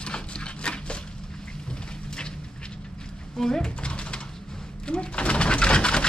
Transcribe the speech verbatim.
Come here. Come here.